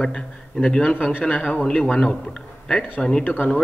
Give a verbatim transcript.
but in the given function I have only one output, right? So I need to convert